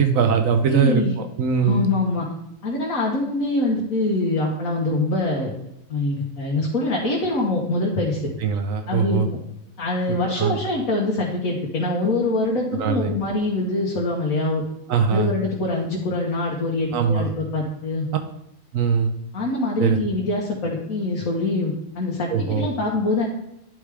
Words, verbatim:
கண்டிப்பா. அது அப்படிதான் இருக்கும். ம். ஆமாமா. அதனால அதுவுமே வந்துட்டு அப்பலாம் வந்து ரொம்ப அ எங்க எங்க ஸ்கூல்ல நெறைய பேர் வாங்குவோம் முதல் பரிசு. அப்படிங்களா? அப்படி ஓஹோ! இருக்கும். அது வருஷம் ஆ. வருஷம் என்ட்ட வந்து சர்டிஃபிகேட் இருக்கு. ஏன்னா ஒரு ஒரு வருடத்துக்கும் ஒரு பரவாயில்லைங்க. மாரி வந்து சொல்லுவாங்க இல்லையா? ஆஹா. முதல் வருடத்துக்கு ஒரு ஐந்து குறள்னா, அடுத்து ஒரு எட்டு, ஆமா. அடுத்து ஒரு பத்து அ ம். அந்த மாதிரி சரி. வித்தியாசப்படுத்தி சொல்லி அந்த ஓஹோ! சர்டிஃபிகேட்லாம் பார்க்கும்போது